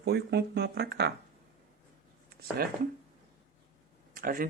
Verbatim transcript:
vou continuar para cá, certo? A gente